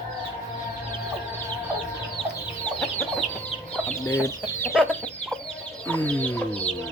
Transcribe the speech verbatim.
อัปเดตอืม